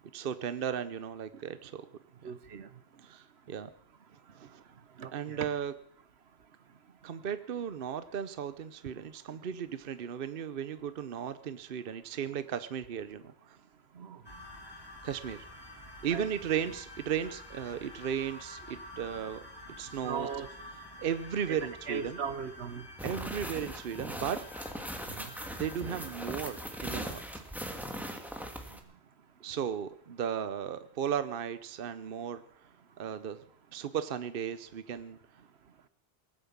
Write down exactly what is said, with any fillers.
It's so tender and you know like it's so good. Yeah, Juicy, yeah. yeah. And Okay. uh, compared to north and south in Sweden, it's completely different. You know, when you when you go to north in Sweden, it's same like Kashmir here. You know, Oh, Kashmir. Even it nice. rains, it rains, uh, it rains, it uh, it snows Snows, everywhere even in Sweden, hailstorm will come. everywhere in Sweden. But they do have more in the north. So the polar nights and more uh, the super sunny days, we can